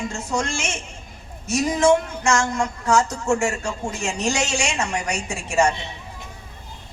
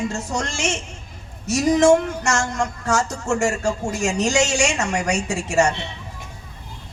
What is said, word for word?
என்று சொல்லி இன்னும் நாம் காத்து கொண்டிருக்கக்கூடிய நிலையிலே நம்மை வைத்திருக்கிறார்கள்.